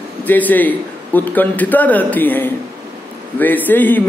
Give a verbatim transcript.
जैसे उत्कंठिता रहती है, वैसे ही